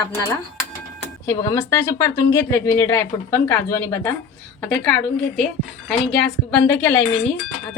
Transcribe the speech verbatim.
आपणाला हे बघा मस्त असे परतून घेतलेत मी ड्रायफ्रूट पण, काजू आणि बदाम. आता काढून घेते आणि गॅस बंद केलाय मी. आता